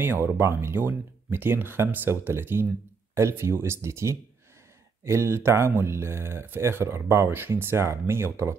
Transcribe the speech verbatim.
مية وأربعة مليون مئتين وخمسة وثلاثين ألف يو اس دي تي. التعامل في آخر أربعة وعشرين ساعة مية وتلتاشر